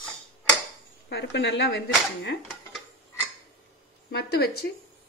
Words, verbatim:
பருப்பு நல்லா வெந்துருச்சுங்க. மத்து வச்சு